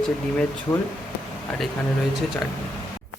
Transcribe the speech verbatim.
ডিমের ঝোল আর এখানে রয়েছে চাটনি।